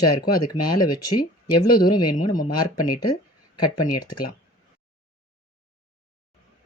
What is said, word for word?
Extra இருக்கோ அதுக்கு மேலே வச்சு எவ்வளோ தூரம் வேணுமோ நம்ம மார்க் பண்ணிவிட்டு கட் பண்ணி எடுத்துக்கலாம்.